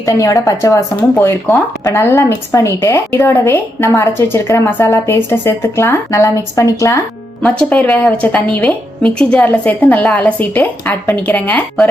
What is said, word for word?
தண்ணியோட பச்சை வாசமும் போயிருக்கும். இப்ப நல்லா மிக்ஸ் பண்ணிட்டு இதோடவே நம்ம அரைச்சு வச்சிருக்கிற மசாலா பேஸ்ட சேர்த்துக்கலாம். நல்லா மிக்ஸ் பண்ணிக்கலாம். மொச்சப்பயிர் வேக வச்ச தண்ணியவே மிக்சி ஜார்ல சேர்த்து நல்லா அலசிட்டு ஆட் பண்ணிக்கிறேங்க.